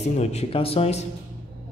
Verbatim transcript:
e notificações.